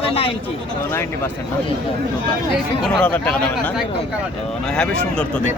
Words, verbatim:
Ninety percent না, পনেরো হাজার টাকা দামের না, হ্যাভি সুন্দর তো দেখতে।